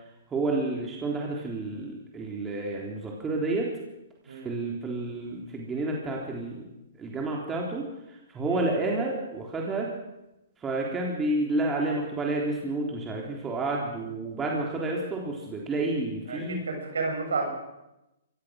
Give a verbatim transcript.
هو الشيطان ده حدف ال... ال... يعني المذكره ديت في ال... في ال... في الجنينه بتاعه الجامعه بتاعته، فهو لقاها واخدها، فكان بيلاقي عليها مكتوب عليها ديس نوت مش عارف ايه، فقعد وبعد ما خدها يا اسطى بص بتلاقي يعني دي في كانت حكايه متعه.